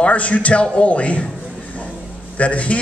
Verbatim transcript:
Lars, you tell Ole that if he